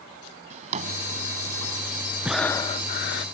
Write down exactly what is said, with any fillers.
(no speech)